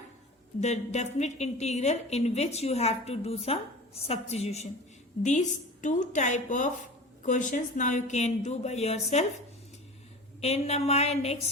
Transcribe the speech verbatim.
the definite integral in which you have to do some substitution. These two type of questions now you can do by yourself. In my next